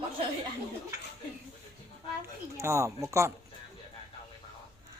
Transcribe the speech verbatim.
À, một con.